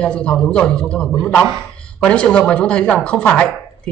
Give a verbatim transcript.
là dự thảo đúng rồi thì chúng ta phải bấm nút đóng. Còn nếu trường hợp mà chúng ta thấy rằng không phải